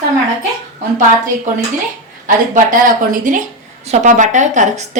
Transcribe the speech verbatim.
ಮಾಡೋಕ್ಕೆ ಒಂದು ಪಾತ್ರೆ ಇಟ್ಕೊಂಡಿದ್ದೀನಿ, ಅದಕ್ಕೆ ಬಟರ್ ಹಾಕೊಂಡಿದ್ದೀನಿ. ಸ್ವಲ್ಪ ಬಟರ್ ಕರಗಿಸ್ತಾ